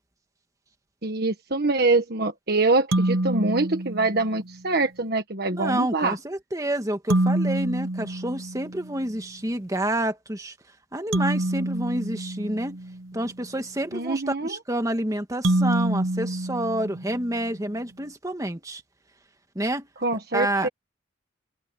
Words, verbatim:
Isso mesmo. Eu acredito muito que vai dar muito certo, né? Que vai Não, com bombar. certeza, é o que eu falei, né? Cachorros sempre vão existir, gatos, animais sempre vão existir, né? Então as pessoas sempre vão estar Uhum. buscando alimentação, acessório, remédio, remédio principalmente, né? Com A, certeza.